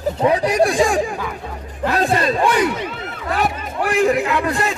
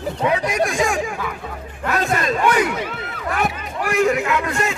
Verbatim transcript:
fourteen to shoot. Hansel, oy! Up, oy, recover set.